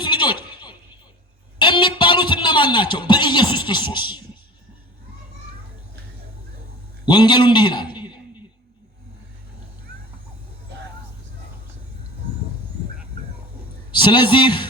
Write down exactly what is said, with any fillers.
ልጆች የሚባሉት እነማን ናቸው? በኢየሱስ ክርስቶስ። ወንጌሉ እንዲህ ይላል፣ ስለዚህ